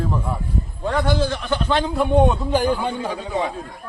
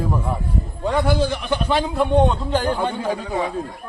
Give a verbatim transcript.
Wala tayo, asma nung kamo, dum dahil asma nung kamo.